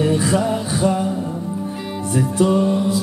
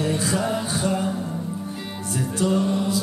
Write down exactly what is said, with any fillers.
חכם זה טוב